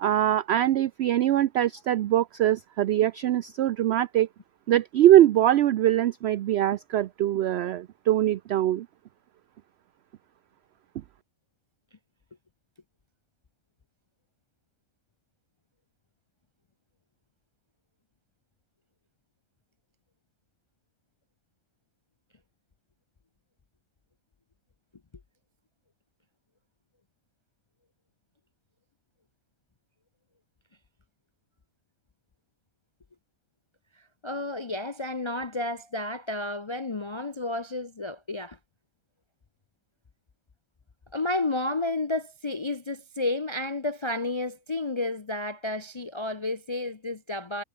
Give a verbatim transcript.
Uh, and if anyone touched that boxes, her reaction is so dramatic that even Bollywood villains might be asked her to uh, tone it down. Uh, yes, and not just that. Uh, when mom's washes, uh, yeah, my mom in the sa- is the same, and the funniest thing is that uh, she always says this dabba.